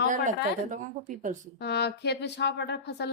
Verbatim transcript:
डर लगता था लोगों को पीपल से। खेत में छाव पड़ रहा फसल